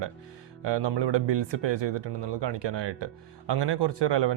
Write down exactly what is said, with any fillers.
നമ്മളിവിടെ ബിൽസ് പേ ചെയ്തിട്ടുണ്ടെന്നുള്ളത് കാണിക്കാനായിട്ട്. അങ്ങനെ കുറച്ച് റെലവൻറ്റ്